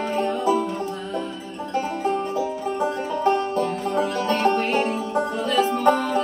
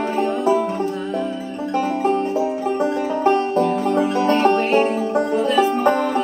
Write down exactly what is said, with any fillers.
(no speech)